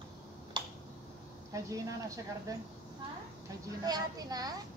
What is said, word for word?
Kay Gina na siya garden? Ha? Kay Gina. Kay ate na?